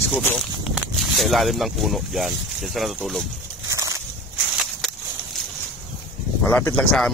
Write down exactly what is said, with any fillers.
Scooby, oh. Sa ilalim ng puno dyan. Diyan siya natutulog. Malapit lang sa amin.